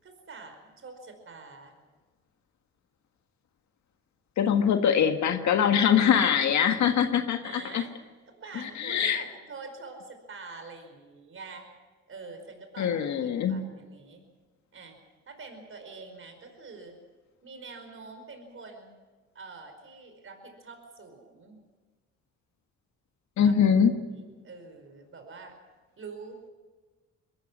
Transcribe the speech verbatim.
ข้อสามโชคชะตาก็ต้องโทษตัวเองปะก็เราทำหายอะก็บางคนโทษโชคชะตาอะไรอย่างนี้ไงเออฉันก็ตอบตัวเองแบบนี้อ่ะถ้าเป็นตัวเองนะก็คือมีแนวโน้มเป็นคนเอ่อที่รับผิดชอบสูงอือฮึเออแบบว่ารู้